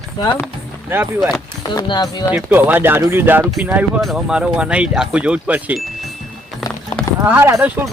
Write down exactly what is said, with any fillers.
સાહેબ ના પીવાય તો ના પીવાય એક તો હવા દારૂ દારૂ પીને આવ્યો ને હવે મારો વા નહીં આખું જવું જ પડશે હા હા દાદા શું